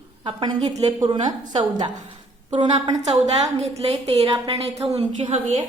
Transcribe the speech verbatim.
आपण घेतले पूर्ण चौदा. पूर्ण आपण चौदा घेतले. तेरा आपल्याला इथं उंची हवी आहे.